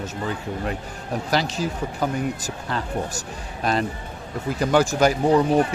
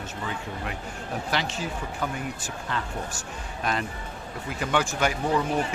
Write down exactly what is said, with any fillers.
Marika and me, and thank you for coming to Paphos. And if we can motivate more and more